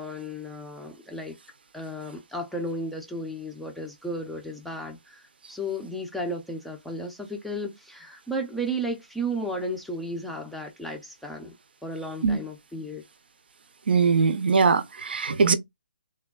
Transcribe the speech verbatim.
on uh, like um, after knowing the stories, what is good, what is bad. So these kind of things are philosophical, but very like few modern stories have that lifespan for a long time of period. Mm, yeah, exactly.